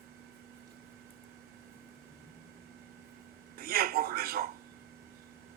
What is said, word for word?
Rien contre les gens.